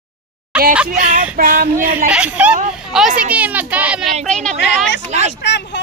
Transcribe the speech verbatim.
Yes, we are from here like ito. Oh, sige, magka, mag-pray na tayo. Last from home.